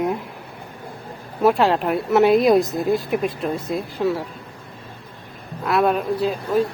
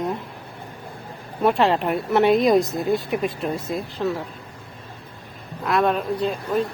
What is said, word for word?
মোটা কাটা মানে ইয়ে হয়েছে হৃষ্টপুষ্ট হয়েছে সুন্দর। আবার ওই যে ওই